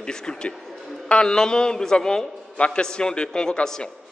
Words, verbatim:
difficultés. En amont, nous avons la question des convocations.